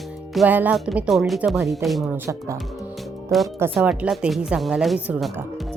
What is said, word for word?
किंवा ह्याला तुम्ही तोंडलीचं भरीतही म्हणू शकता. तर कसं वाटलं तेही सांगायला विसरू नका.